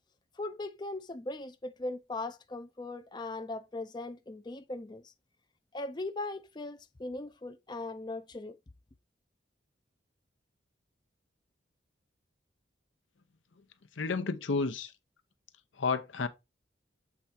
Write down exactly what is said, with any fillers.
Food becomes a bridge between past comfort and a present independence. Every bite feels meaningful and nurturing. Freedom to choose what and